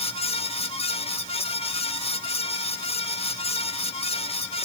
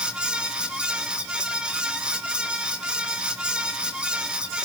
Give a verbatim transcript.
(no speech)